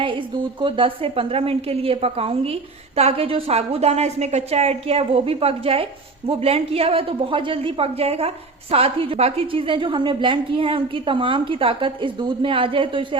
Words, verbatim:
मैं इस दूध को दस से पंद्रह मिनट के लिए पकाऊंगी ताकि जो साबूदाना इसमें कच्चा ऐड किया है वो भी पक जाए। वो ब्लेंड किया हुआ है तो बहुत जल्दी पक जाएगा। साथ ही जो बाकी चीजें जो हमने ब्लेंड की हैं उनकी तमाम की ताकत इस दूध में आ जाए, तो इसे